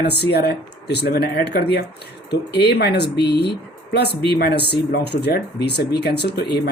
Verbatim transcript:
Minus सी आ रहा है, तो इसलिए मैंने ऐड कर दिया। तो ए minus B plus B minus C belongs to Z, B से बी कैंसिल, तो ए